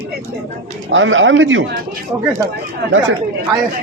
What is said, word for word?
I'm I'm with you. Okay, sir. That's it. I